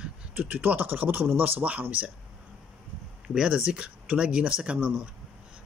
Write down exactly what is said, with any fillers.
تعتق رقبتك من النار صباحا ومساء، وبهذا الذكر تنجي نفسك من النار.